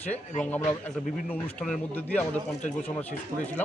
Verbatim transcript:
এবং আমরা একটা বিভিন্ন অনুষ্ঠানের মধ্যে দিয়ে আমাদের পঞ্চাশ বছর আমরা শেষ করেছিলাম।